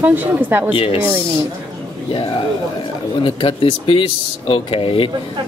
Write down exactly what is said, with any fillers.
function? Because that was yes. really neat. Yeah, I want to cut this piece. Okay.